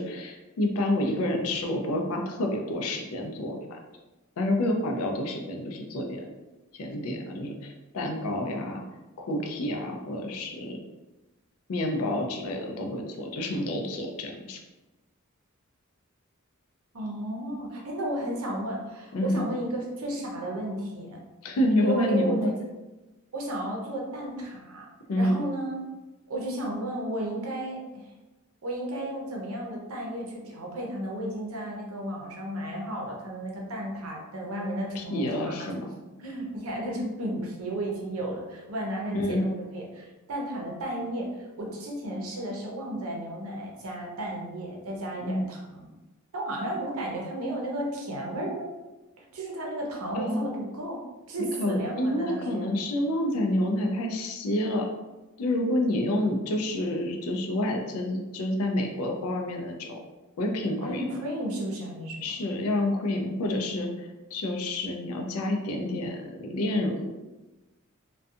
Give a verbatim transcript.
一般我一个人吃，我不会花特别多时间做饭，但是会花比较多时间，就是做点甜点啊，就是蛋糕呀、cookie 啊，或者是面包之类的都会做，就什么都做这样子。哦，哎，那我很想问，我想问嗯，一个最傻的问题，你因为问你问，因为我最近我想要做蛋挞，然后嗯，呢，我就想问，我应该我应该用怎么样的蛋液去调配它呢？我已经在那个网上买好了它的那个蛋挞的外面那层皮了是吗？皮，呀，那层饼皮我已经有了，我把它拿成解冻就嗯可以。蛋挞的蛋液，我之前试的是旺仔牛奶加蛋液，再加一点儿嗯，糖。但网上怎么感觉它没有那个甜味儿呢？就是它那个糖没放的不够，致那可死量嘛？难那可道是？能是旺仔牛奶太稀了。就如果你用就是就是外就是就是在美国的话，外面那种 whipping 哦，用 cream cream 是不是还是什么？是要用 cream，或者是就是你要加一点点炼乳，